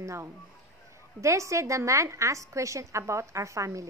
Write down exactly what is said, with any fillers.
No. They said the man asked question about our family.